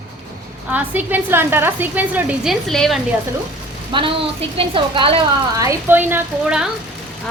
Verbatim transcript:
సీక్వెన్స్లో అంటారా? సీక్వెన్స్లో డిజైన్స్ లేవండి అసలు. మనం సీక్వెన్స్ ఒకవేళ అయిపోయినా కూడా